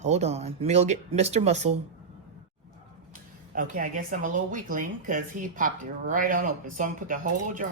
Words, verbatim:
Hold on. Let me go get Mister Muscle. Okay, I guess I'm a little weakling because he popped it right on open. So I'm going to put the whole jar